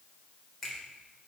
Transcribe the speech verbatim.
(no speech)